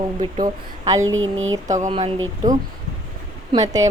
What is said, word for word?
ಹೋಗ್ಬಿಟ್ಟು ಅಲ್ಲಿ ನೀರು ತೊಗೊಂಬಂದಿಟ್ಟು ಮತ್ತು